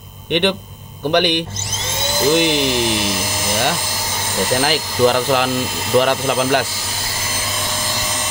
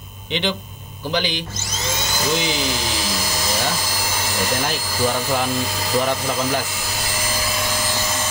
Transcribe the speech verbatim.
Hidup kembali. Wih, ya. Ya saya naik dua ratus delapan belas.